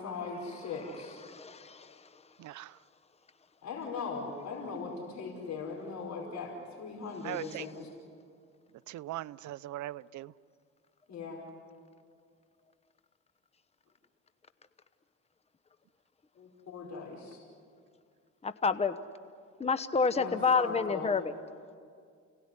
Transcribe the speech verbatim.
five, six. Yeah. I don't know. I don't know what to take there. I don't know. I've got three hundred. I would take the two ones as what I would do. Yeah. Four dice. I probably, my score's at the bottom end, Herbie.